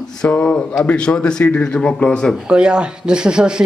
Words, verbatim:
So, Abhi, show the seed a little more close up. Oh yeah, this is a seed.